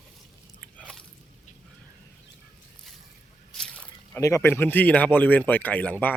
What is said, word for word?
อันนี้ก็เป็นพื้นที่นะครับบริเวณปล่อยไก่หลังบ้าน